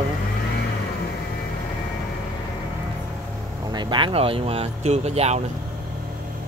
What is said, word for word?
Con này bán rồi nhưng mà chưa có giao nè.